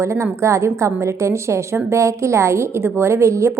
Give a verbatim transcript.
അതുപോലെ നമുക്ക് ആദ്യം കമ്മലിട്ടതിന് ശേഷം ബാക്കിലായി ഇതുപോലെ വലിയ